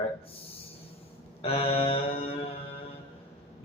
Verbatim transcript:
Uh,